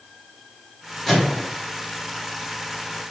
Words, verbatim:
(no speech)